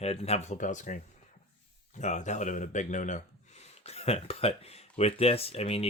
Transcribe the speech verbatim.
and it didn't have a flip out screen. Uh, that would have been a big no-no. But with this, I mean, you